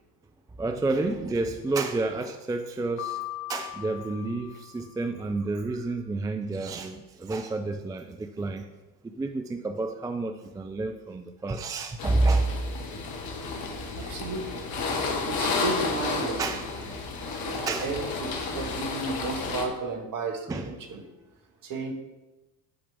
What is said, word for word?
Actually, they explore their architectures, their belief system, and the reasons behind their eventual decline. decline. It made me think about how much we can learn from the past. Absolutely. It is reminder that every, every even powerful empires eventually change